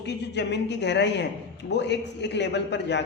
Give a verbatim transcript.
उसकी जो ज़मीन की गहराई है वो एक एक लेवल पर जा